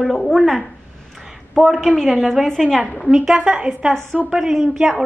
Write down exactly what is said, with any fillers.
solo una. Porque miren, les voy a enseñar. Mi casa está súper limpia,